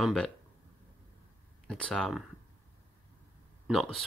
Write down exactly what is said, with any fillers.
but it's um not the